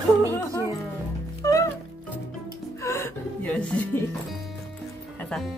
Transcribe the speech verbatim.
열심히 가자.